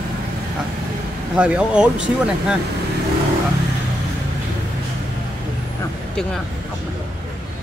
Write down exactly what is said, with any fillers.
à, hơi bị ố ố chút xíu này ha. À, chân ốc này.